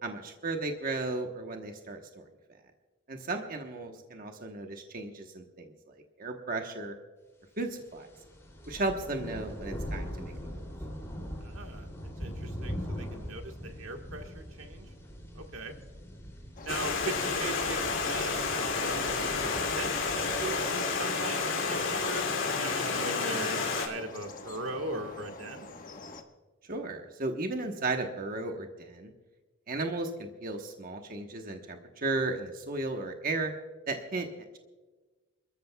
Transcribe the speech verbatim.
how much fur they grow, or when they start storing fat. And some animals can also notice changes in things like air pressure or food supplies, which helps them know when it's time to make a move. Ah, that's interesting. So they can notice the air pressure change? Okay. Now, could keeping animals out prevent predators from sometimes even when they're inside of a burrow or, or a den? Sure. So even inside a burrow or den, animals can feel small changes in temperature in the soil or air that hint at